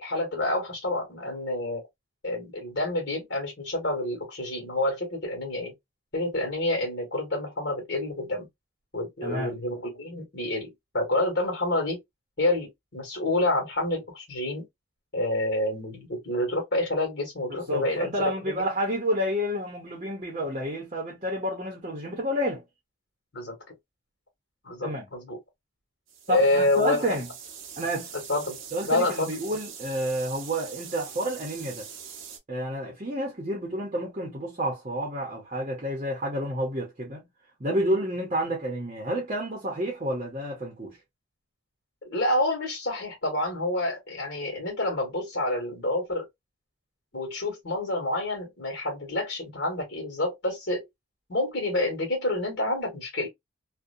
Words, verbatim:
حالة بتبقى أوحش طبعًا، لأن آآ الدم بيبقى مش متشبع بالأكسجين، هو فكرة الأنيميا إيه؟ فكرة الأنيميا إن كرات الدم الحمرا بتقل في الدم وال تمام. والهيموجلوبين بيقل، فكرات الدم الحمرا دي هي المسؤولة عن حمل الأكسجين آآ اللي تروح في أي خلايا الجسم وتروح بالضبط، لباقي فأنت الأنسجة لمّا بيبقى التانية. الحديد قليل الهيموجلوبين بيبقى قليل، فبالتالي برضه نسبة الأكسجين بتبقى قليلة. بالضبط كده، بالضبط، تمام. مضبوط. طب آآ سؤال و تاني، أنا آسف، اتفضل، سؤال لا، تاني لا كان اتفضل. بيقول آآ هو أنت حوار الأنيميا ده آآ في ناس كتير بتقول أنت ممكن تبُص على الصوابع أو حاجة تلاقي زي حاجة لونها أبيض كده، ده بيدل إن أنت عندك أنيميا، هل الكلام ده صحيح والّا ده فنكوش؟ لأ، هو مش صحيح طبعًا، هو يعني إن أنت لمّا تبُص على الضوافر وتشوف منظر معيّن ما يحددلكش أنت عندك إيه بالضبط، بس ممكن يبقى indicator إن أنت عندك مشكلة.